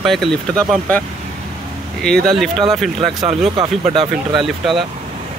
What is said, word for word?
एक लिफ्ट का पंप है, ये लिफ्ट वाला फिल्टर है किसान वीरों, काफ़ी बड़ा फिल्टर है लिफ्ट वाला।